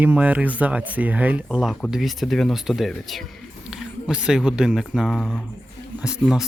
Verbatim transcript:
Полімеризації гель-лаку двісті дев'яносто дев'ять. Ось цей годинник на, на, на